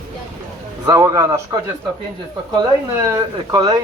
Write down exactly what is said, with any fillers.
Załoga na Szkodzie sto pięć jest to kolejny, kolejny